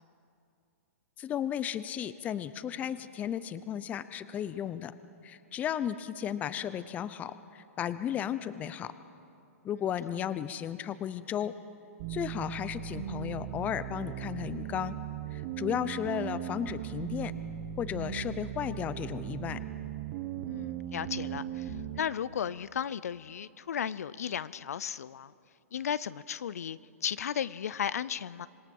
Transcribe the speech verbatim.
自动喂食器在你出差几天的情况下是可以用的，只要你提前把设备调好，把余粮准备好。如果你要旅行超过一周，最好还是请朋友偶尔帮你看看鱼缸，主要是为了防止停电或者设备坏掉这种意外。嗯，了解了。那如果鱼缸里的鱼突然有一两条死亡，应该怎么处理？其他的鱼还安全吗？